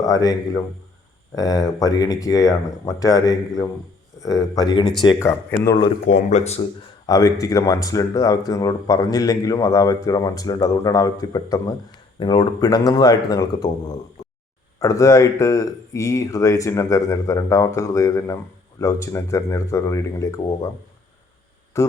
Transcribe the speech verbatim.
ആരെങ്കിലും പരിഗണിക്കുകയാണ്, മറ്റാരെങ്കിലും പരിഗണിച്ചേക്കാം എന്നുള്ളൊരു കോംപ്ലക്സ് ആ വ്യക്തിയുടെ മനസ്സിലുണ്ട്. ആ വ്യക്തി നിങ്ങളോട് പറഞ്ഞില്ലെങ്കിലും അത് ആ വ്യക്തിയുടെ മനസ്സിലുണ്ട്. അതുകൊണ്ടാണ് ആ വ്യക്തി പെട്ടെന്ന് നിങ്ങളോട് പിണങ്ങുന്നതായിട്ട് നിങ്ങൾക്ക് തോന്നുന്നത്. അടുത്തതായിട്ട് ഈ ഹൃദയചിഹ്നം തിരഞ്ഞെടുത്ത രണ്ടാമത്തെ ഹൃദയചിഹ്നം ലവ് ചിഹ്നം തിരഞ്ഞെടുത്ത ഒരു റീഡിങ്ങിലേക്ക് പോകാം.